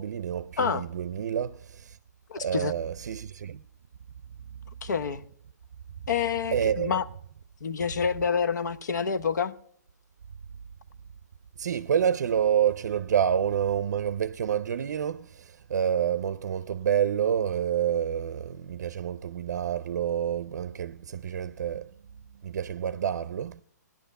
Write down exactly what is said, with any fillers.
ne ho più di Ah, duemila. caspita. Eh, sì, sì, sì. Ok. Eh, che- E, ma mi piacerebbe avere una macchina d'epoca? sì, quella ce l'ho ce l'ho già, ho una- un, ma- un vecchio maggiolino, eh, molto molto bello, eh, mi piace molto guidarlo, anche semplicemente mi piace guardarlo.